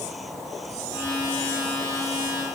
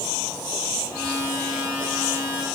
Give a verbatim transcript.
(no speech)